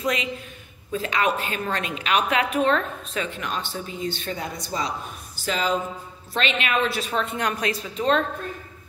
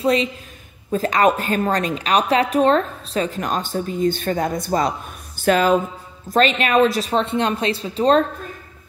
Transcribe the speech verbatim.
without him running out that door, so it can also be used for that as well. So right now we're just working on placement door.